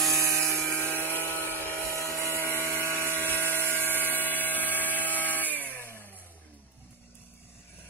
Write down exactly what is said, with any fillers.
(no speech)